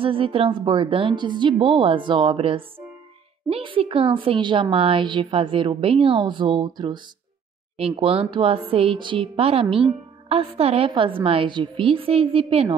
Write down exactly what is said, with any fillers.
e transbordantes de boas obras. Nem se cansem jamais de fazer o bem aos outros, enquanto aceite, para mim, as tarefas mais difíceis e penosas.